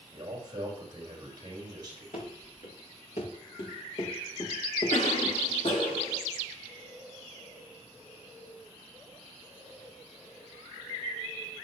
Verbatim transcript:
They all felt that they had retained mystery.